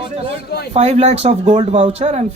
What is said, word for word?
five lakhs of gold voucher and